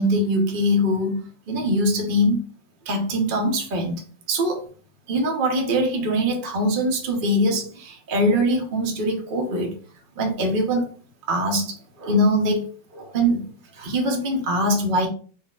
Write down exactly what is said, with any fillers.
in the U K who you know used the name Captain Tom's friend. So you know what he did? He donated thousands to various elderly homes during COVID when everyone asked, you know, like when he was being asked why